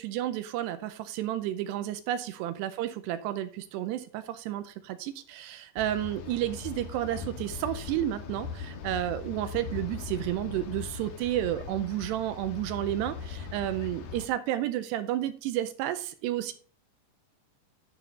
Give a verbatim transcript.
étudiant, des fois, on n'a pas forcément des des grands espaces. Il faut un plafond, il faut que la corde, elle puisse tourner. C'est pas forcément très pratique. Hem, il existe des cordes à sauter sans fil maintenant, heu, où en fait le but c'est vraiment de de sauter, heu, en bougeant en bougeant les mains, hem et ça permet de le faire dans des petits espaces et aussi